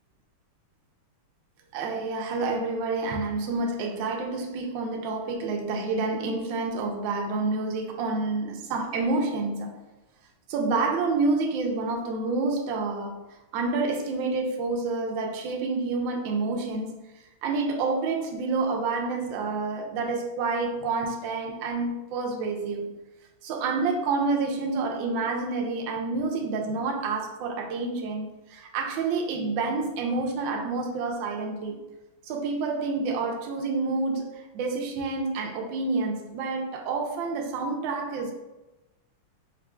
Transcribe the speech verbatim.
Uh, yeah, hello everybody, and I'm so much excited to speak on the topic like the hidden influence of background music on some emotions. So, background music is one of the most uh, underestimated forces that shaping human emotions, and it operates below awareness uh, that is quite constant and persuasive. So, unlike conversations or imaginary, and music does not ask for attention, actually, it bends emotional atmosphere silently. So, people think they are choosing moods, decisions, and opinions, but often the soundtrack is